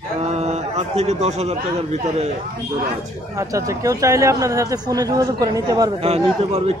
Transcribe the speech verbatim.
আট থেকে দশ হাজার টাকার ভিতরে জোড়া আছে। আচ্ছা আচ্ছা, কেউ চাইলে আপনাদের সাথে ফোনে যোগাযোগ করে নিতে পারবে? হ্যাঁ নিতে পারবে।